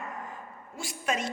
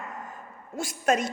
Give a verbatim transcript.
उस तरीके